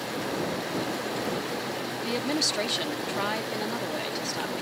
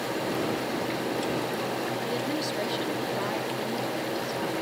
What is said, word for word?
The administration tried in a month to stop it.